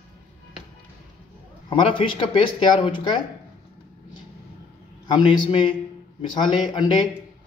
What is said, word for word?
हमारा फिश का पेस्ट तैयार हो चुका है। हमने इसमें मिसाले अंडे